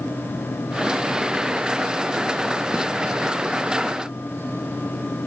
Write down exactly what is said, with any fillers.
(no speech)